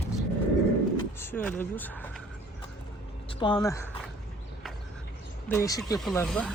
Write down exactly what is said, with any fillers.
Şöyle bir kütüphane. Değişik yapılarda.